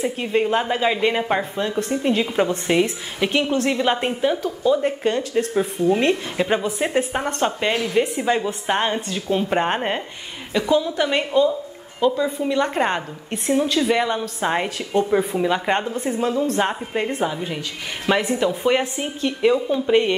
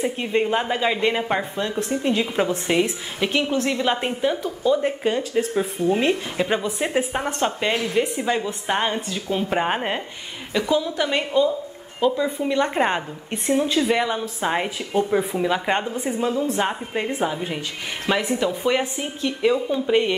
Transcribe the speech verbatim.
Esse aqui veio lá da Gardenia Parfum, que eu sempre indico pra vocês. E que inclusive lá tem tanto o decante desse perfume, é pra você testar na sua pele e ver se vai gostar antes de comprar, né? Como também o o perfume lacrado. E se não tiver lá no site o perfume lacrado, vocês mandam um zap pra eles lá, viu, gente? Mas então, foi assim que eu comprei ele.